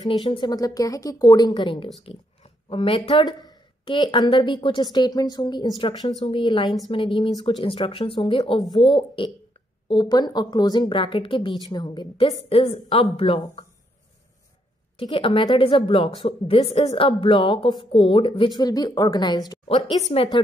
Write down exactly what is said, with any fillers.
Definition से मतलब क्या है कि कोडिंग करेंगे उसकी। और मेथड के अंदर भी कुछ स्टेटमेंट्स होंगी, इंस्ट्रक्शंस होंगे, ये लाइंस मैंने दी मीन्स कुछ इंस्ट्रक्शंस होंगे और वो ओपन और क्लोजिंग ब्रैकेट के बीच में होंगे। दिस इज अ ब्लॉक, ठीक है, a method is a block, so this is a block of code which will be organised. और इस मेथड